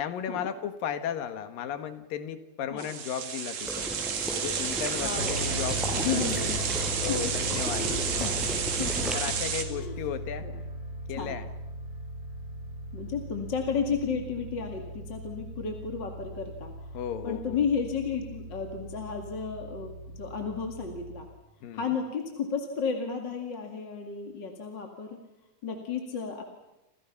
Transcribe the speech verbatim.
त्यामुळे मला खूप फायदा झाला. मला मग त्यांनी परमनंट जॉब दिला तिथं. म्हणजे इंटर्न वर्षाचा त्यांनी जॉब दिला अ, धन्यवाद. तर अशा काही गोष्टी होत्या, छान. केल्या. म्हणजे तुमच्याकडे जी क्रिएटिव्हिटी आहे तिचा तुम्ही पुरेपूर वापर करता. हो, हो, पण तुम्ही हो. हे जे काही अ, तुमचा हा जो अ, जो अनुभव सांगितला, हा हं. नक्कीच खूपच प्रेरणादायी आहे आणि याचा वापर नक्कीच अ,